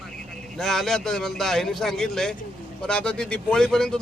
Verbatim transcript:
नाही आले आता मला ह्यांनी सांगितलंय, पण आता ती दिपोळीपर्यंत